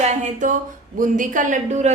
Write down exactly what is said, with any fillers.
आहे तो बुंदी का लड्डू